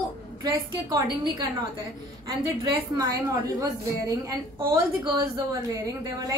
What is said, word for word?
Dress के accordingly करना होता है. And the dress my model was wearing and all the girls were wearing, they were like